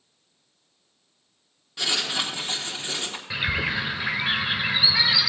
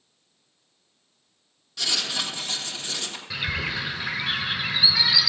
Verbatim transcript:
(no speech)